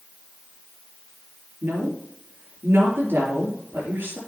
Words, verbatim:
No, not the devil, but yourself.